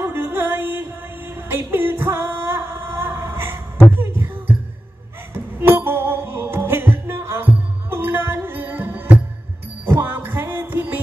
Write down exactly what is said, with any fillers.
หรือไงไอ้บิลทาเมื่อมองเห็นหน้ามึงนั้นความแค้นที่มี